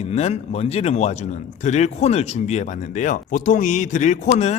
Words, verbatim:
있는 먼지를 모아주는 드릴콘을 준비해 봤는데요. 보통 이 드릴콘은